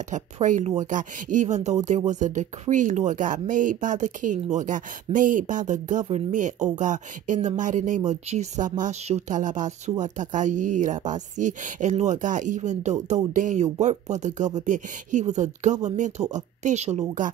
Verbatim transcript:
to pray, Lord God, even though there was a decree, Lord God, made by the king, Lord God, made by the government, oh God, in the mighty name of Jesus. And Lord God, even though, though Daniel worked for the government, he was a governmental official, oh God,